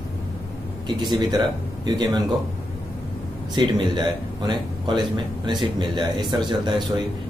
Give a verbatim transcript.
कि किसी भी तरह यूके में उनको सीट मिल जाए, उन्हें कॉलेज में उन्हें सीट मिल जाए। इस तरह चलता है स्टोरी।